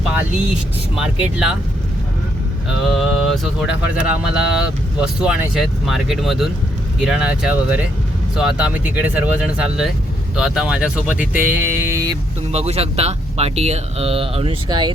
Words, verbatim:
पाली मार्केटला. सो थोड्याफार जरा आम्हाला वस्तू आणायच्या आहेत मार्केटमधून, किराणाच्या वगैरे. सो आता आम्ही तिकडे सर्वजण चाललो आहे. तो आता माझ्यासोबत इथे तुम्ही बघू शकता पाठी अनुष्का आहे.